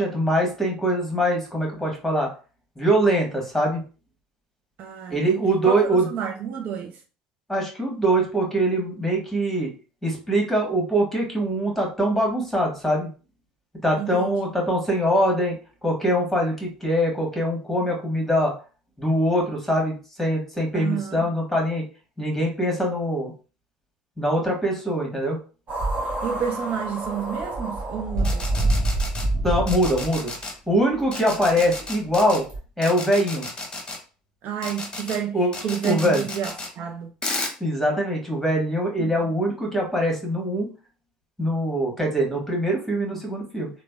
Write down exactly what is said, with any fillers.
mas tem coisas mais, como é que eu posso falar? Violentas, sabe? Ah, Ele, o entendi. Qual que dois, você gosta o, mais? Um ou dois? acho que o dois, porque ele meio que explica o porquê que o um tá tão bagunçado, sabe? Tá tão, Entendi. tá tão sem ordem, qualquer um faz o que quer, qualquer um come a comida do outro, sabe? Sem, sem permissão, Aham. não tá nem, ninguém pensa no, na outra pessoa, entendeu? E os personagens são os mesmos ou mudam? Não, muda, muda. O único que aparece igual é o velhinho. Ai, que velho, O, aquele o velhinho velho. desgraçado. Exatamente, o velhinho, ele é o único que aparece no um, no, quer dizer, no primeiro filme e no segundo filme.